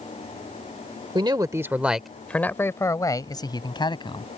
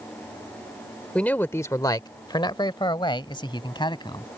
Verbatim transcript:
We knew what these were like, for not very far away is a heathen catacomb.